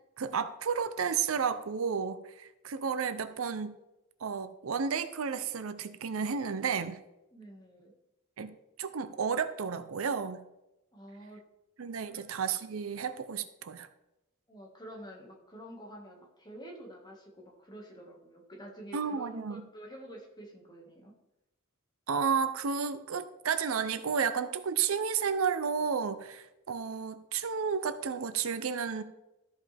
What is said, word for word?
그 아프로 댄스라고 그거를 몇 번, 어, 원데이 클래스로 듣기는 했는데 네. 조금 어렵더라고요. 아, 근데 이제 다시 해보고 싶어요. 와, 그러면 막 그런 거 하면 막 대회도 나가시고 막 그러시더라고요. 그 아, 나중에 그런 맞아요. 것도 해보고 싶으신 거예요? 아, 그 끝까진 아니고 약간 조금 취미 생활로, 어, 춤 같은 거 즐기면